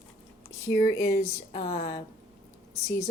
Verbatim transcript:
here is uh, season